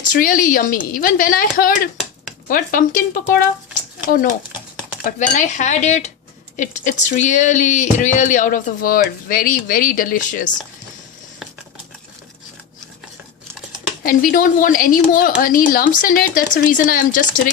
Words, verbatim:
It's really yummy. Even when I heard what pumpkin pakoda, oh no. But when I had it, it it's really, really out of the world. Very, very delicious. And we don't want any more any lumps in it. That's the reason I am just stirring